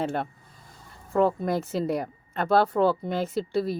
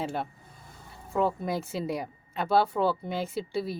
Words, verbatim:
അല്ലോ ഫ്രോക്ക് മാക്സിൻ്റെ. അപ്പോൾ ആ ഫ്രോക്ക് മാക്സ് ഇട്ട്